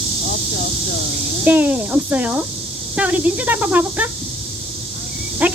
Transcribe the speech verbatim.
없어, 없어. 네, 없어요. 자, 우리 민주도 한번 봐볼까?